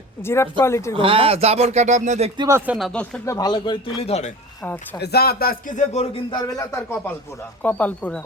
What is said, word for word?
Giraffe কোয়ালিটির গরু। হ্যাঁ, জাবর কাটা আপনি দেখতে পাচ্ছেন না, দর্শকরা ভালো করে তুলি ধরে। আচ্ছা, জাত আজকে যে গরু কিনতে পারবে তার কপাল পোড়া, কপাল পোড়া।